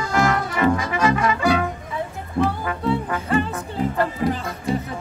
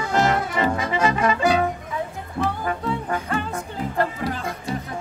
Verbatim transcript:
Uit het open huis klinkt een prachtige